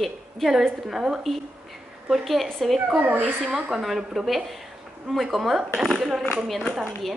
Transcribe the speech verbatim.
Ya lo he estrenado y porque se ve comodísimo cuando me lo probé, muy cómodo, así que lo recomiendo también.